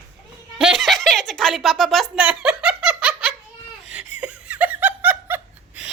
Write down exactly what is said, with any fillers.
याच्या खाली पापा बसणार